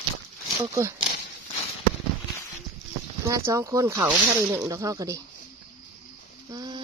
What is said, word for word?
โอ้กูมาสองคนเขาถ้าได้หนึ่งดอกเขาก็ดี